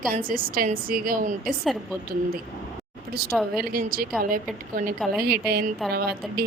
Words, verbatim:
కన్సిస్టెన్సీగా ఉంటే సరిపోతుంది. ఇప్పుడు స్టవ్ వెలిగించి కళాయి పెట్టుకొని కళాయి హీట్ అయిన తర్వాత డీ